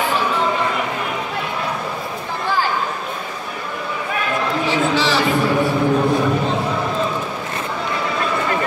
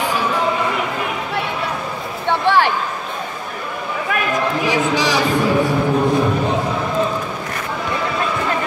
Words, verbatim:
Давай!